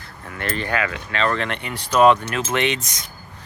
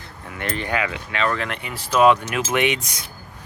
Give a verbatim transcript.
And there you have it. Now we're going to install the new blades